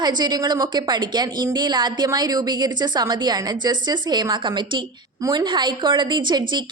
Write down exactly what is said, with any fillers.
സാഹചര്യങ്ങളുമൊക്കെ പഠിക്കാൻ ഇന്ത്യയിൽ ആദ്യമായി രൂപീകരിച്ച സമിതിയാണ് ജസ്റ്റിസ് ഹേമ കമ്മിറ്റി. മുൻ ഹൈക്കോടതി ജഡ്ജി